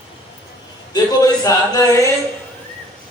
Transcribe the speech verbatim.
देखो भाई, साधना है